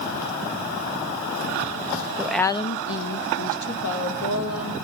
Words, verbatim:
So Adam, Eve, these two power go along.